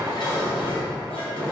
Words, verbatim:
(no speech)